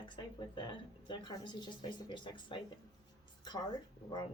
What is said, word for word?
sex life with the, the Karma Sutra Spice of Your Sex Life card. We're on